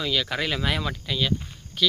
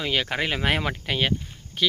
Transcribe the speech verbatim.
அவங்க கரையில் மேய மாட்டேட்டாங்க. கீ